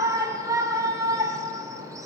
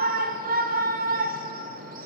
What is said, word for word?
(no speech)